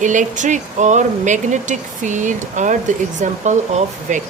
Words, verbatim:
Electric or magnetic field are the example of vector.